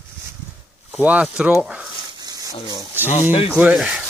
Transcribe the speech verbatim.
quattro, allora, cinque, no,